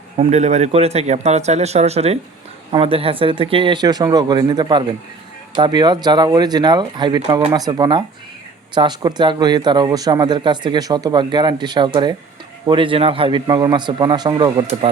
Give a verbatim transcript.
Home delivery করে থাকি। আপনারা চাইলে সরাসরি আমাদের হ্যাচারি থেকে এসেও সংগ্রহ করে নিতে পারবেন। তা ভিউয়ার্স, যারা অরিজিনাল হাইব্রিড মাগুর মাছের পোনা চাষ করতে আগ্রহী তারা অবশ্যই আমাদের কাছ থেকে শতভাগ গ্যারান্টি সহকারে অরিজিনাল হাইব্রিড মাগুর মাছের পোনা সংগ্রহ করতে পারে।